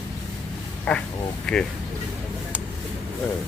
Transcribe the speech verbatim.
อ่ะโอเคเออ